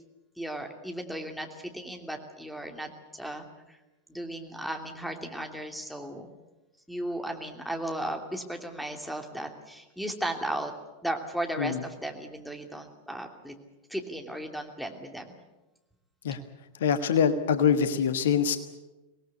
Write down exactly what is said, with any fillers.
you're, even though you're not fitting in, but you're not uh, doing, I mean, hurting others. So you, I mean, I will uh, whisper to myself that you stand out the, for the rest Mm. of them, even though you don't uh, plit- fit in, or you don't blend with them. Yeah, I actually ag- agree with you since